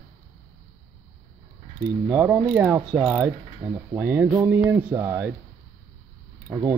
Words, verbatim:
The nut on the outside and the flange on the inside are going